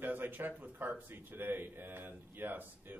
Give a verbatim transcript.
As I checked with Carpsy today, and yes, it